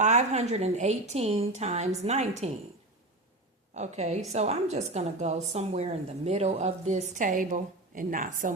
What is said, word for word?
five hundred eighteen times nineteen. Okay, so I'm just going to go somewhere in the middle of this table and not so